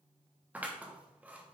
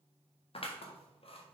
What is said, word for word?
(no speech)